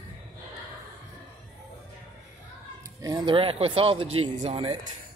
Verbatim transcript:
And the rack with all the jeans on it.